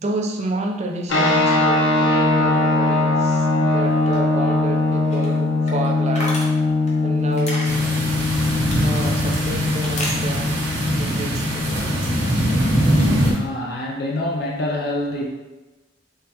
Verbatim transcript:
Those small traditions like uh, meals that uh, bonded people for life and now uh, separated them in this difference. Uh, and you know mental health